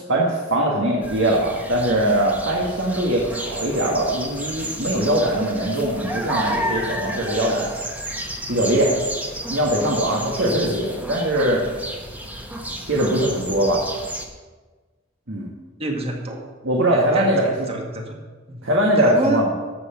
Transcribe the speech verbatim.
反正房子肯定也跌了，但是还相对也好一点吧，没有腰斩那么严重，不像有些小城市是腰斩比较烈。你像北上广确实是跌，但是跌的不是很多吧？嗯，跌不是很重。我不知道台湾那边，台湾那边情况。